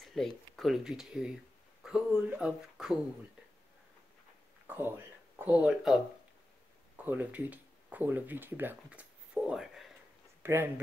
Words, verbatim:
like Call of Duty, Call of Cool, Call, Call of, Call of Duty, Call of Duty Black Ops four, brand